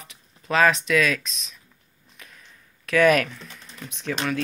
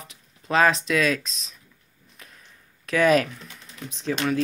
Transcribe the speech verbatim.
Plastics. Okay, let's get one of these.